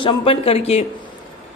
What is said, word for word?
संपन्न करके